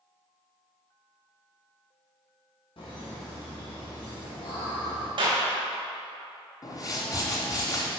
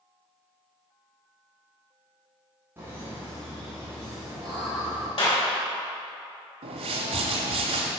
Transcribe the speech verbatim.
(no speech)